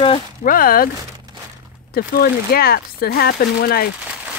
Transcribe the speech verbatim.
rug to fill in the gaps that happen when I